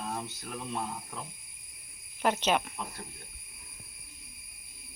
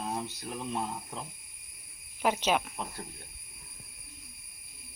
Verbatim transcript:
ആവശ്യമുള്ളത് മാത്രം പറിക്കാം. പറിച്ചെടുക്കുക.